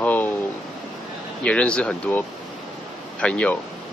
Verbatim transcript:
后也认识很多朋友。